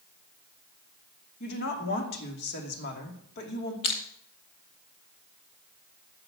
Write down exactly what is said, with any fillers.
You do not want to, said his mother, but you will...